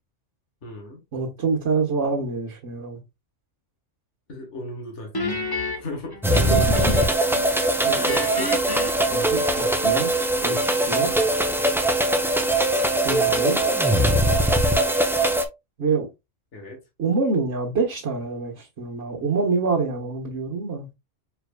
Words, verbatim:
Hı. Unuttum, bir tanesi var mı diye düşünüyorum. E, onun dudakları. Ve Evet. umami ya, beş tane demek istiyorum ben. Umami var yani, onu biliyorum da.